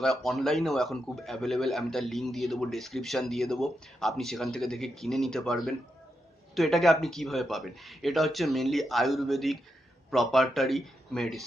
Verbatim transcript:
অনলাইনেও এখন খুব অ্যাভেলেবেল, আমি তার লিঙ্ক দিয়ে দেবো, ডেসক্রিপশান দিয়ে দেবো, আপনি সেখান থেকে দেখে কিনে নিতে পারবেন। তো এটাকে আপনি কিভাবে পাবেন? এটা হচ্ছে মেনলি আয়ুর্বেদিক প্রপার্টারি মেডিসিন।